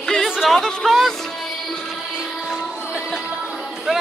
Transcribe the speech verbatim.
Using all the straws?